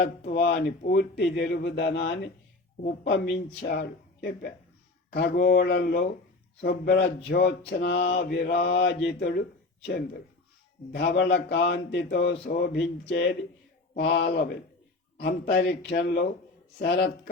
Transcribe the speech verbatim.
తత్వాన్ని పూర్తి తెలుగుదనాన్ని ఉపమించాడు చెప్పాడు. ఖగోళంలో శుభ్రజ్యోత్సన విరాజితుడు చంద్రుడు. ధవళ కాంతితో శోభించేది పాలవెల్లి. అంతరిక్షంలో శరత్